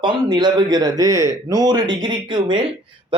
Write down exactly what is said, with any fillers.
வெப்பம் நிலவுகிறது. நூறு டிகிரிக்கு மேல்